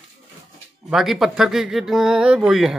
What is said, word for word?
बाकी पत्थर की किट वही है।